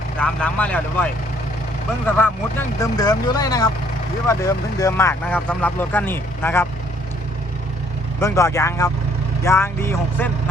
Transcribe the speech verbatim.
ตามหลังมาแล้วเรียบร้อยเบิ้งสภาพหมุดยังเดิมๆอยู่เลยนะครับหรือว่าเดิมถึงเดิมมากนะครับสำหรับรถคันนี้นะครับเบิ้งดอกยางครับยางดีหกเส้น